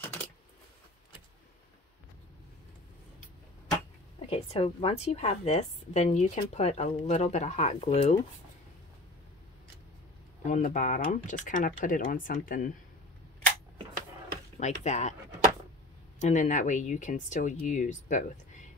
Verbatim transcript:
Okay, so once you have this, then you can put a little bit of hot glue on the bottom. Just kind of put it on something like that. And then that way you can still use both.